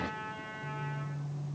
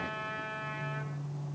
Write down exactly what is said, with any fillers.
(no speech)